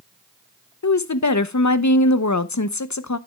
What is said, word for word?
Who is the better for my being in the world since six o'clock?